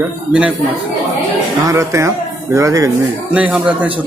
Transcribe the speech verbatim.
विनय कुमार। कहाँ रहते हैं आप? गजराजीगंज में? नहीं, हम रहते हैं